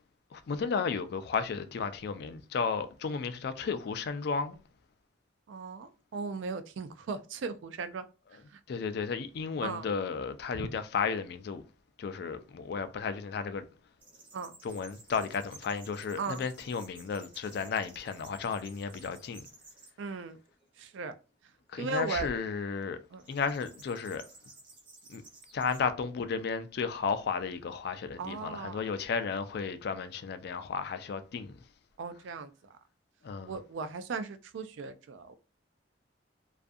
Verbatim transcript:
蒙特利尔有个滑雪的地方挺有名，叫中文名是叫翠湖山庄。哦哦，我没有听过翠湖山庄。对对对，它英英文嗯的它有点法语的名字，就是我也不太确定它这个嗯中文到底该怎么翻译。就是那嗯边挺有名的，是在那一片的话，正好离你也比较近。嗯，是可应该因为我是应该是就是嗯加拿大东部这边最豪华的一个滑雪的地方了，很多哦有钱人会专门去那边滑，还需要订。哦这样子啊，嗯，我我还算是初学者，